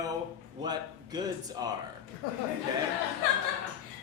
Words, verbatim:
know what goods are. Okay?